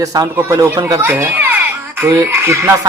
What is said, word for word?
ये साउंड को पहले ओपन करते हैं तो इतना